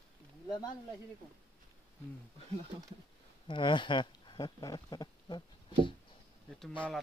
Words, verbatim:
Gula man ulah sini kok. Hmm. Itu malah